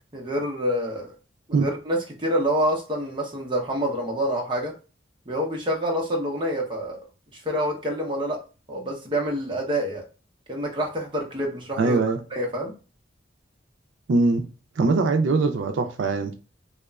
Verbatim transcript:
غير غير ناس كتير اللي هو اصلا مثلا زي محمد رمضان او حاجه، هو بيشغل اصلا الاغنيه، فمش فارق هو اتكلم ولا لا، هو بس بيعمل اداء يعني، كانك راح تحضر كليب مش راح تحضر ايوه ايوه. اغنيه، فاهم؟ امم عامة الحاجات دي برضه بتبقى تحفة يعني.